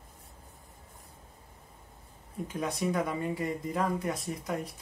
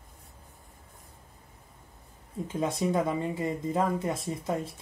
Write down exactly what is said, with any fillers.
Y que la cinta también quede tirante, así está